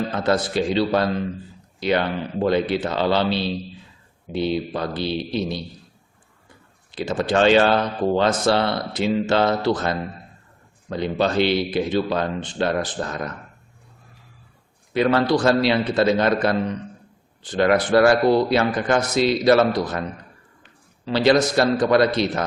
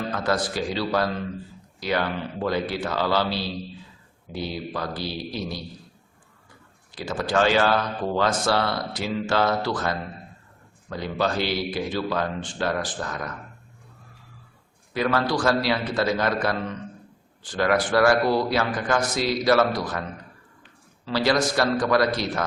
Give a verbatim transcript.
atas kehidupan yang boleh kita alami di pagi ini. Kita percaya kuasa cinta Tuhan melimpahi kehidupan saudara-saudara. Firman Tuhan yang kita dengarkan, saudara-saudaraku yang kekasih dalam Tuhan, menjelaskan kepada kita